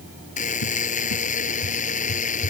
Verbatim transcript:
(no speech)